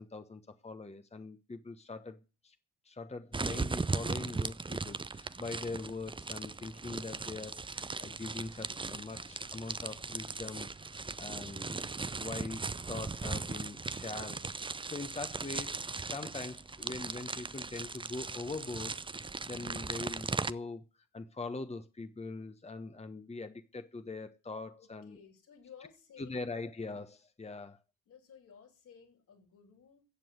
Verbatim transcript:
thousands of followers, and people started started blindly following those people by their words and thinking that they are uh, giving such a much amount of wisdom and wise thoughts have been shared. So in such ways, sometimes when when people tend to go overboard, then they will go and follow those peoples and and be addicted to their thoughts and Okay, so you are stick to their saying ideas. Yeah. no, so you're saying a guru.